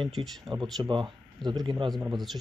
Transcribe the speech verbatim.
Albo trzeba za drugim razem, albo za trzecim